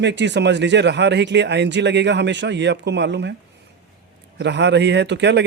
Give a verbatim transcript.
एक चीज़ समझ लीजिए, रहा रही के लिए आईएनजी लगेगा हमेशा, ये आपको मालूम है। रहा रही है तो क्या लगेगा?